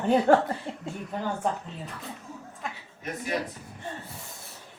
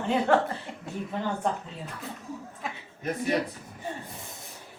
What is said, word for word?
ही पण आज चापली. Yes yes